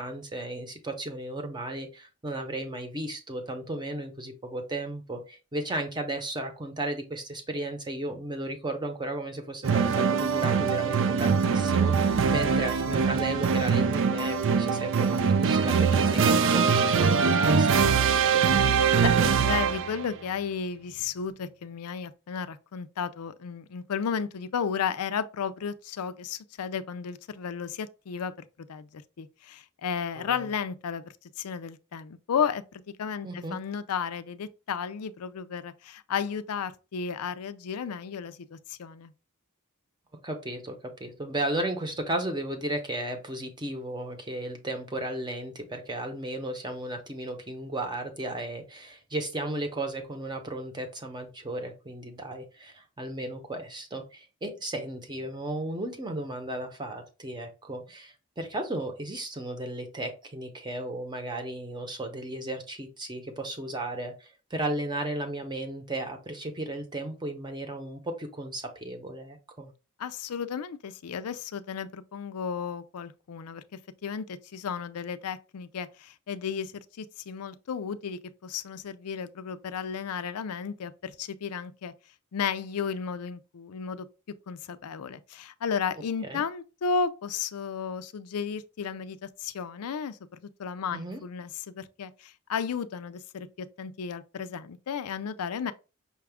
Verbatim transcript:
in situazioni normali non avrei mai visto, tantomeno in così poco tempo. Invece anche adesso a raccontare di questa esperienza io me lo ricordo ancora come se fosse qualcosa che è durato veramente tantissimo, mentre ecco mio fratello che era lì con me mi dice sempre: "Ma finiscila perché Beh, vedi, quello che hai vissuto e che mi hai appena raccontato, mhmm, in quel momento di paura era proprio ciò che succede quando il cervello si attiva per proteggerti. Ehm, Mh, rallenta la percezione del tempo e praticamente fa mh-mh, notare dei dettagli proprio per aiutarti a reagire meglio alla situazione. ho capito, ho capito. Beh, allora in questo caso devo dire che è positivo che il tempo rallenti, perché almeno siamo un attimino più in guardia e gestiamo le cose con una prontezza maggiore, quindi dai, almeno questo. E senti, ho un'ultima domanda da farti, ecco. Per caso esistono delle tecniche o magari, non so, degli esercizi che posso usare per allenare la mia mente a percepire il tempo in maniera un po' più consapevole, ecco? Assolutamente sì, adesso te ne propongo qualcuna, perché effettivamente ci sono delle tecniche e degli esercizi molto utili che possono servire proprio per allenare la mente a percepire anche meglio il modo in cui, il modo più consapevole. Allora, Okay. intanto posso suggerirti la meditazione, soprattutto la Mh-mh. mindfulness, perché aiutano ad essere più attenti al presente e a notare meglio